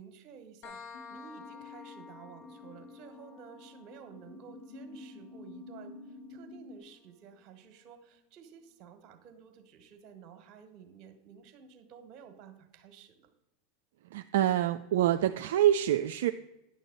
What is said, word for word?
明确一下，你已经开始打网球了，最后呢是没有能够坚持过一段特定的时间，还是说这些想法更多的只是在脑海里面，您甚至都没有办法开始呢？呃，我的开始是